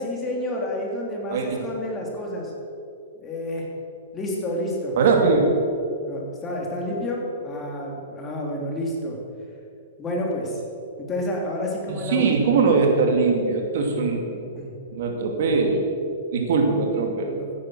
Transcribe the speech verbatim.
Sí, señor, ahí es donde más se esconden las cosas. Eh, listo, listo. Bueno. ¿Está, ¿Está limpio? Ah, ah, bueno, listo. Bueno, pues, entonces ahora sí como... Sí, ¿cómo no voy a estar limpio? Esto es un, un atropello. Disculpe, patrón, pero...